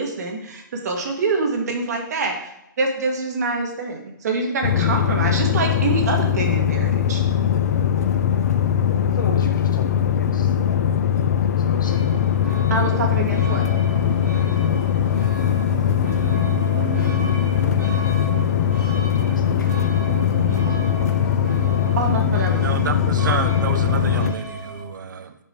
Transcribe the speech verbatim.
listen to social views and things like that. That's that's just not his thing. So you just gotta compromise, just like any other thing in marriage. So what you just talking against? I was talking against what? Oh no, no, no. No, that was uh, that was another young lady.